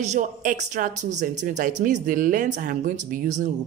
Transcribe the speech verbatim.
Measure extra two centimeters. It means the length I am going to be using will